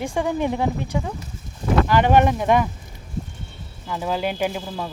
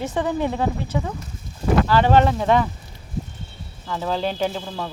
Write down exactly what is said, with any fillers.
కనిపిస్తుందండి, ఎందుకు కనిపించదు? ఆడవాళ్ళం కదా, ఆడవాళ్ళు ఏంటంటే ఇప్పుడు మగ